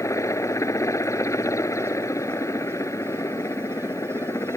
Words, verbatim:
(no speech)